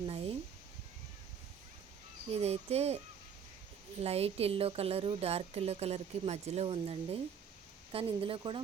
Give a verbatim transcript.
ఉన్నాయి. ఇదైతే light yellow colour dark yellow కలర్కి మధ్యలో ఉందండి. కానీ ఇందులో కూడా